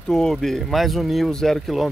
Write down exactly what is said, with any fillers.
YouTube, mais um Nil zero quilômetro.